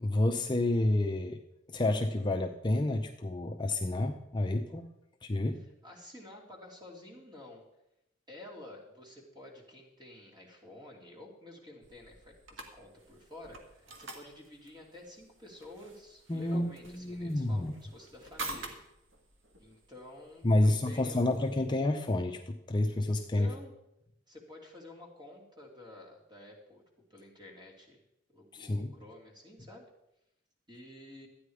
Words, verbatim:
Você, você acha que vale a pena, tipo, assinar a Apple T V? Assinar, pagar sozinho, não. Ela, você pode, quem tem iPhone, ou mesmo quem não tem, né, vai fazer conta por fora, você pode dividir em até cinco pessoas legalmente, assim, né? Eles falam Hum, como se fosse da família. Então, mas isso só também, funciona para quem tem iPhone, tipo, três pessoas que têm iPhone. não, você pode fazer uma conta da, da Apple, tipo, pela internet, pelo Google Sim. Chrome, assim, sabe? E